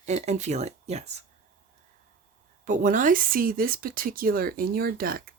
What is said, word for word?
and, and feel it, yes. But when I see this particular in your deck,